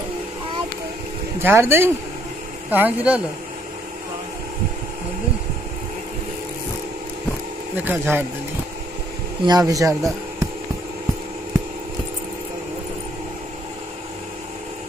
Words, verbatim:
झाड़ दे कहाँ गिरल देखा झाड़ दे यहाँ भी झाड़ दा।